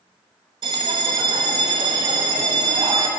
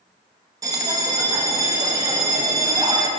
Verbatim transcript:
(no speech)